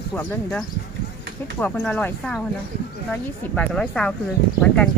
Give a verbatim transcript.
ปวกด้วยนี่เด้อเห็ดปวกเป็นอร่อยเศร้าเนาะร้อยยี่สิบบาทกับร้อยเศร้าคือเหมือนกัน